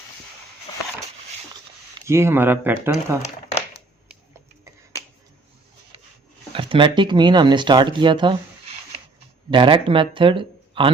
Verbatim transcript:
ये हमारा पैटर्न था। अर्थमेटिक मीन हमने स्टार्ट किया था, डायरेक्ट मेथड